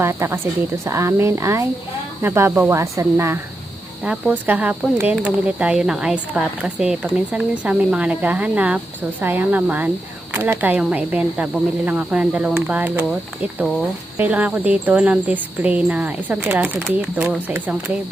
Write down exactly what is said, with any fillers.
bata kasi dito sa amin ay nababawasan na. Tapos kahapon din bumili tayo ng ice pop kasi paminsan-minsan may mga naghahanap. So sayang naman, wala tayong maibenta. Bumili lang ako ng dalawang balot. Ito, kailangan ako dito ng display na isang piraso dito sa isang flavor.